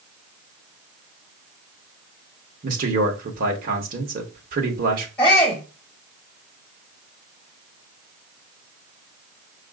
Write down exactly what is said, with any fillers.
Mister York, replied Constance, a pretty blush. Hey!